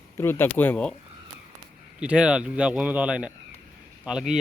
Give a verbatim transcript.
သူတို့တက်ကွင်းပေါ့ဒီထဲကလူသားဝင်မသွားလိုက်နဲ့ဘာလကီ